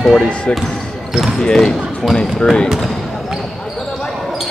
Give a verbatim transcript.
forty-six fifty-eight twenty-three.